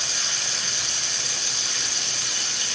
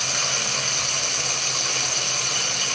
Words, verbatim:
(no speech)